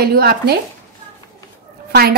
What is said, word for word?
value आपने find